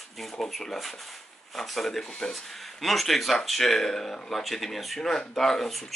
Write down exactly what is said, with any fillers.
din colțurile astea. Da, să le decupez. Nu știu exact ce, la ce dimensiune, dar în sub